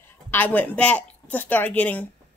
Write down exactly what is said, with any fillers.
I went back to start getting